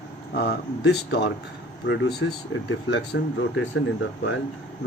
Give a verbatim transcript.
Uh, this torque produces a deflection rotation in the coil.